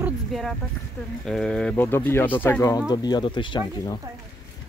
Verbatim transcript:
Brud zbiera tak w tym. Yy, bo dobija do tego, dobija do tej ścianki, no.